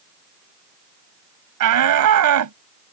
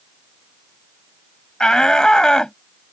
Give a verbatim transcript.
Ah!